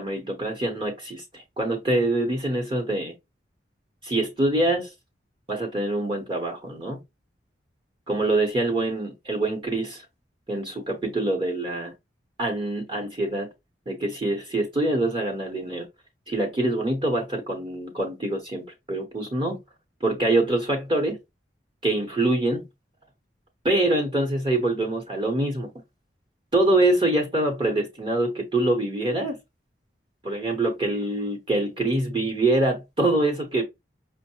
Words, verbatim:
La meritocracia no existe. Cuando te dicen eso de si estudias, vas a tener un buen trabajo, ¿no? Como lo decía el buen, el buen Chris en su capítulo de la an- ansiedad, de que si, si estudias vas a ganar dinero. Si la quieres bonito, va a estar con, contigo siempre. Pero pues no, porque hay otros factores que influyen, pero entonces ahí volvemos a lo mismo. Todo eso ya estaba predestinado que tú lo vivieras. Por ejemplo, que el, que el Chris viviera todo eso que